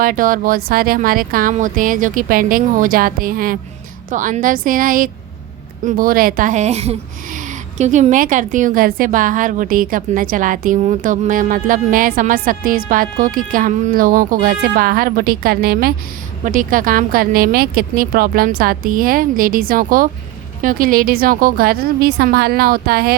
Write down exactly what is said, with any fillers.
but और बहुत सारे हमारे काम होते हैं जो कि पेंडिंग हो जाते हैं, तो अंदर से ना एक वो रहता है क्योंकि मैं करती हूँ घर से बाहर बुटीक अपना चलाती हूँ, तो मैं मतलब मैं समझ सकती हूँ इस बात को कि हम लोगों को घर से बाहर बुटीक करने में बुटीक का काम करने में कितनी प्रॉब्लम्स आती है लेडीज़ों को, क्योंकि लेडीज़ों को घर भी संभालना होता है